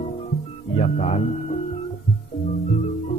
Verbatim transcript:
Iya kan?